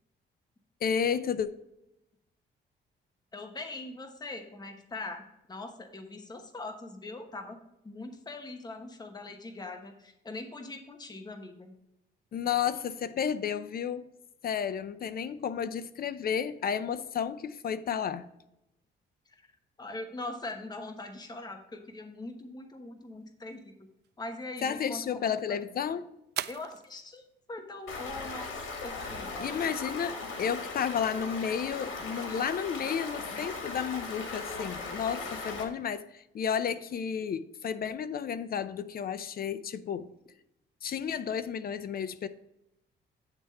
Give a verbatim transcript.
Ei, tudo Tô bem, e você? Como é que tá? Nossa, eu vi suas fotos, viu? Tava muito feliz lá no show da Lady Gaga. Eu nem pude ir contigo, amiga. Nossa, você perdeu, viu? Sério, não tem nem como eu descrever a emoção que foi estar lá. Ah, eu- Nossa, me dá vontade de chorar, porque eu queria muito, muito, muito, muito ter ido. Mas e Você aí, me conta assistiu como é pela que foi. televisão? Eu assisti, foi tão bom, nossa senhora. Imagina eu que tava lá no meio, no- lá no meio, no centro da muvuca, assim. Nossa, foi bom demais. E olha que foi bem mais organizado do que eu achei. Tipo, tinha dois milhões e meio de pessoas.